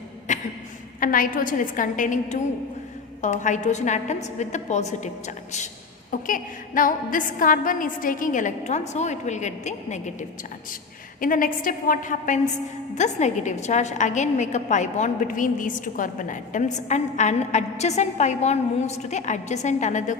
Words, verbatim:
and nitrogen is containing two uh, hydrogen atoms with the positive charge. Okay, now this carbon is taking electrons, so it will get the negative charge. In the next step, what happens? This negative charge again make a pi bond between these two carbon atoms, and an adjacent pi bond moves to the adjacent another